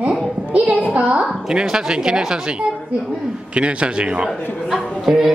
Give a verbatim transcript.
いいですか？記念写真、記念写真、記念写真を。